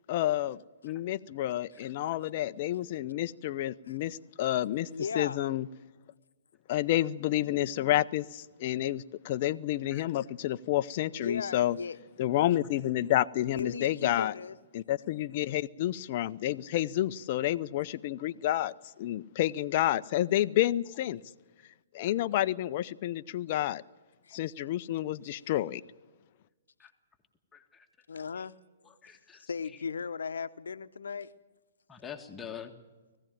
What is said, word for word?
uh Mithra and all of that. They was in mystery, myst, uh, mysticism. Yeah. Uh, they was believing in Serapis, and they was because they was believing in him up into the fourth century. Yeah, so yeah. The Romans even adopted him as their god, and that's where you get Jesus from. They was Jesus, so they was worshiping Greek gods and pagan gods, as they been since. Ain't nobody been worshiping the true God since Jerusalem was destroyed. Uh huh. Say, did you hear what I have for dinner tonight? Oh, that's done.